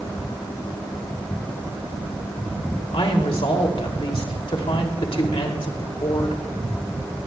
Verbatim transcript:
I am resolved, at least, to find the two ends of the cord.